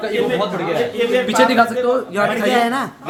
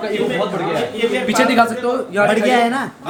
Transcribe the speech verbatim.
ये बहुत बढ़ गया है, पीछे दिखा सकते हो, यहाँ बढ़ गया है ना।